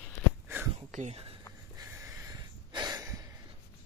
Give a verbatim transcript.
Okay.